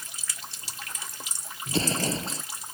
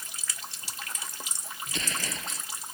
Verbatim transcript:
(no speech)